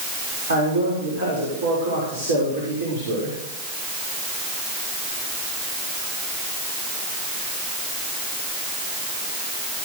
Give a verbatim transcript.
And one thing you've heard is that Royal Craft is still a pretty thin screw.